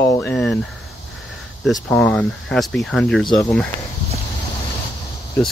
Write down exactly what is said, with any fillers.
all in this pond. Has to be hundreds of them. Just